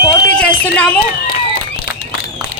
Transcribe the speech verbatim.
పోటీ చేస్తున్నాము.